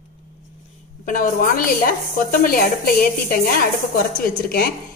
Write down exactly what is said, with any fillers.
இப்போ நான் ஒரு வாணலியில் கொத்தமல்லி அடுப்பில் ஏற்றிட்டேங்க. அடுப்பை குறைச்சி வச்சுருக்கேன்.